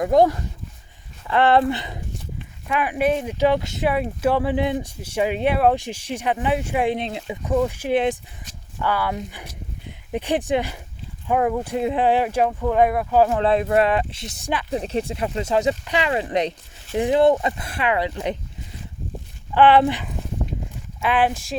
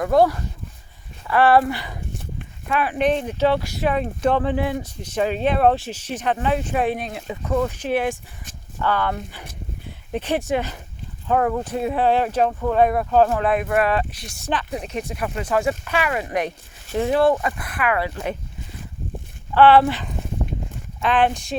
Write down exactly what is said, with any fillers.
Um, apparently the dog's showing dominance. So yeah, well, she's, she's had no training, of course she is. Um, the kids are horrible to her, jump all over her, climb all over her. She's snapped at the kids a couple of times, apparently. This is all apparently. Um, and she